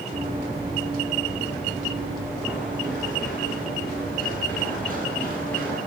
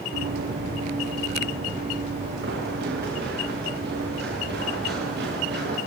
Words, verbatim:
(no speech)